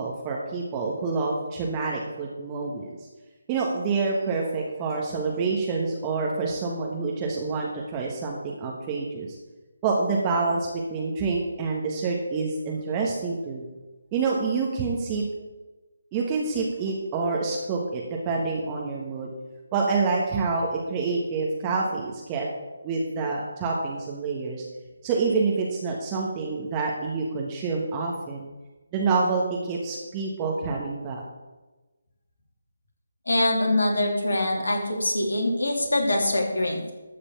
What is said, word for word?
for people who love dramatic food moments. You know, they're perfect for celebrations or for someone who just want to try something outrageous. Well, the balance between drink and dessert is interesting too. You know, you can sip you can sip it or scoop it depending on your mood. Well, I like how a creative cafes get with the toppings and layers. So even if it's not something that you consume often, the novelty keeps people coming back. And another trend I keep seeing is the desert drink.